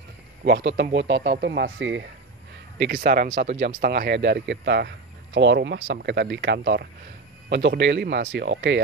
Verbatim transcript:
Waktu tempuh total tuh masih di kisaran satu jam setengah ya dari kita keluar rumah sampai kita di kantor. Untuk daily masih oke okay ya.